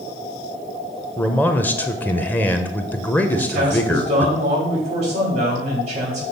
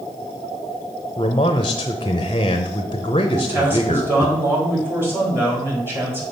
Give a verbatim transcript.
Romanus took in hand with the greast of vigor. The task was done long before sundown in chance